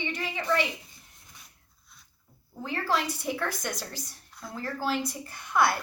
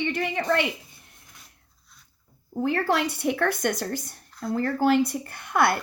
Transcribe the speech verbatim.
You're doing it right. We are going to take our scissors and we are going to cut